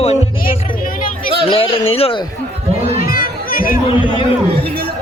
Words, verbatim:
litre నీళ్ళు